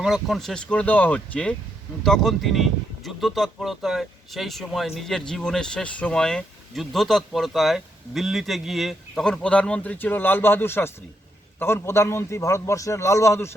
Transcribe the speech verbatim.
সংরক্ষণ শেষ করে দেওয়া হচ্ছে, তখন তিনি যুদ্ধ তৎপরতায় সেই সময় নিজের জীবনের শেষ সময়ে যুদ্ধ তৎপরতায় দিল্লিতে গিয়ে, তখন প্রধানমন্ত্রী ছিল লাল বাহাদুর শাস্ত্রী, তখন প্রধানমন্ত্রী ভারতবর্ষের লাল বাহাদুর